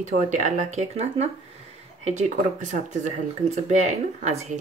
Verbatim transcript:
تودي على كيكناتنا حجي قرب كساب تزحل كنصبيا عينا ازهي